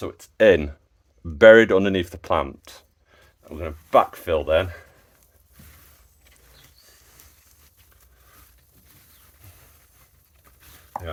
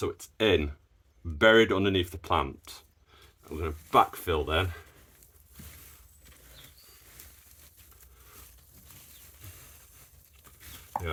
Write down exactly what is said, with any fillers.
So it's in, buried underneath the plant. I'm going to backfill then. Yeah.